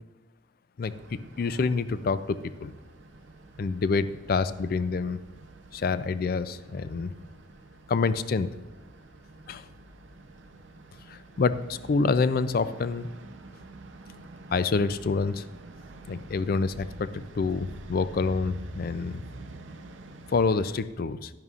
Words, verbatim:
Like you you usually need to talk to people and debate tasks between them, share ideas, and combine strength. But school assignments often isolate students. Like everyone is expected to work alone and follow the strict rules.